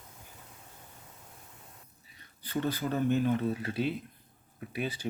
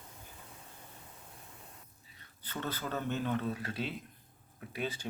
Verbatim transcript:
சுட சுட மீன் வறுவல் ரெடி. இப்போ டேஸ்ட்